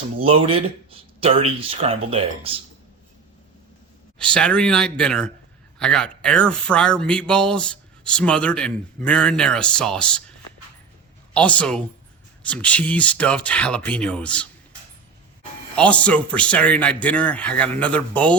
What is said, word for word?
some loaded, dirty scrambled eggs. Saturday night dinner, I got air fryer meatballs smothered in marinara sauce. Also, some cheese stuffed jalapenos. Also for Saturday night dinner, I got another bowl